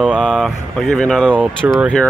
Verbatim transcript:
So uh, I'll give you another little tour here.